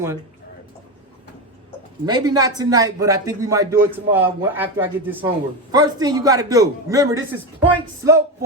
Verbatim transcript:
Maybe not tonight, but I think we might do it tomorrow after I get this homework. First thing you got to do, remember, this is point slope.